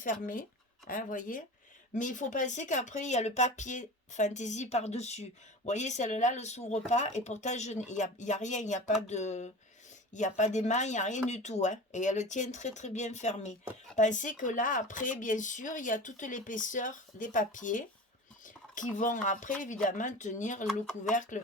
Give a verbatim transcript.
fermé, hein, vous voyez. Mais il faut penser qu'après, il y a le papier fantaisie par-dessus. Vous voyez, celle-là ne s'ouvre pas. Et pourtant, je, il n'y a, il y a rien, il n'y a pas de... Il n'y a pas d'émail, il n'y a rien du tout. Hein, et elle tient très très bien fermée. Pensez que là, après, bien sûr, il y a toute l'épaisseur des papiers qui vont après, évidemment, tenir le couvercle